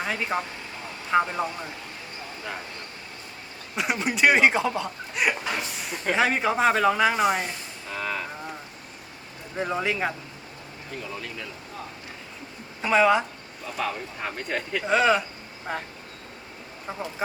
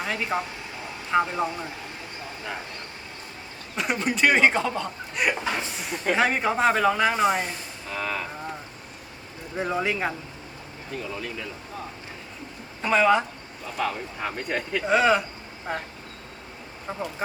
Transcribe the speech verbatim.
ให้พี่ก๊อฟพาไปลองหน่อยได้ครับมึงชื่อพี่ก๊อฟบอกให้พี่ก๊อฟพาไปลองนั่งหน่อยอ่าเป็นโรลลิ่งกันจริงเหรอโรลลิ่งด้วยเหรอทำไมวะเปล่าถามไม่เฉยเออไปครับผม